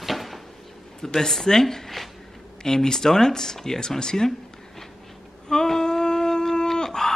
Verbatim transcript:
The best thing, Amy's Donuts. You guys want to see them?